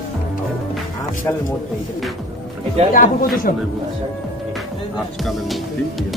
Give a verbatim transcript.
আজকালের মধ্যে এটা আপু কত আজকালের মধ্যে